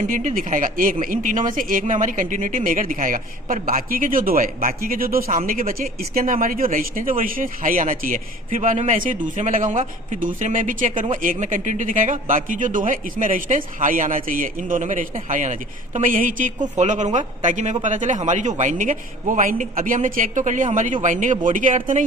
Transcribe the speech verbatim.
Continuity दिखाएगा एक में, इन तीनों में से एक में हमारी कंटिन्यूटी मेजर दिखाएगा, पर बाकी के जो दो है, बाकी के जो दो सामने के बचे, इसके अंदर हमारी जो रेजिस्टेंस है वो रेजिस्टेंस हाई आना चाहिए। फिर बाद में मैं ऐसे ही दूसरे में लगाऊंगा, फिर दूसरे में भी चेक करूंगा, एक में कंटिन्यूटी दिखाएगा, बाकी जो दो है इसमें रेजिस्टेंस हाई आना चाहिए, इन दोनों में रेजिस्टेंस हाई आना चाहिए। तो मैं यही चीज को फॉलो करूंगा ताकि मेरे को पता चले हमारी जो वाइंडिंग है वो वाइंडिंग, अभी हमने चेक तो कर लिया हमारी जो वाइंडिंग है बॉडी के अर्थ नहीं